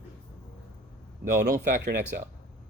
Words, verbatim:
No, don't factor in X out.